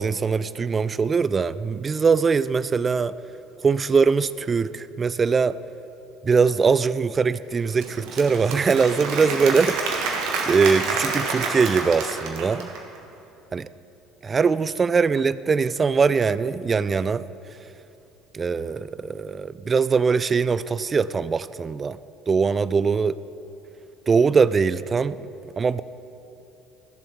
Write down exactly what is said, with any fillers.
insanlar hiç duymamış oluyor da biz Lazayız mesela, komşularımız Türk mesela, biraz azıcık yukarı gittiğimizde Kürtler var. Elazığ biraz böyle e, küçük bir Türkiye gibi aslında. Hani her ulustan her milletten insan var yani yan yana. Ee, Biraz da böyle şeyin ortası ya tam baktığında. Doğu Anadolu, Doğu da değil tam ama